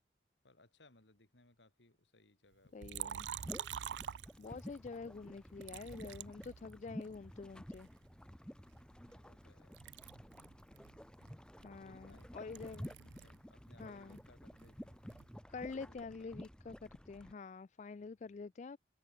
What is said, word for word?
पर अच्छा है, मतलब दिखने में काफी सही जगह है। सही है, बहुत सही जगह है घूमने के लिए यार इधर, हम तो थक जाएंगे घूमते घूमते। हाँ और इधर, हाँ कर लेते हैं, अगले वीक का करते हैं, हाँ फाइनल कर लेते हैं।